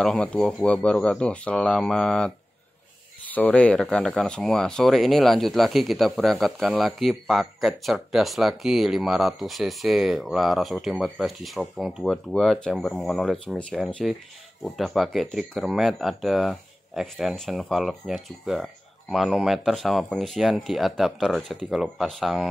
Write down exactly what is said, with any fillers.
Warahmatullahi wabarakatuh. Selamat sore rekan-rekan semua. Sore ini lanjut lagi, kita berangkatkan lagi paket cerdas lagi lima ratus cc Laras O D empat belas di Serobong dua puluh dua, chamber monolith semi C N C, udah pakai trigger mat, ada extension valve nya juga, manometer sama pengisian di adapter. Jadi kalau pasang